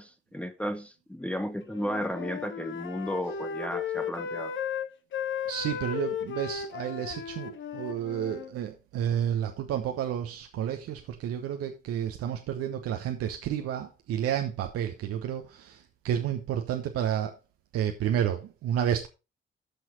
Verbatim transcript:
en estas, digamos que estas nuevas herramientas que el mundo pues ya se ha planteado. Sí, pero yo, ves, ahí les echo uh, eh, eh, la culpa un poco a los colegios, porque yo creo que, que estamos perdiendo que la gente escriba y lea en papel, que yo creo que es muy importante para, eh, primero, una vez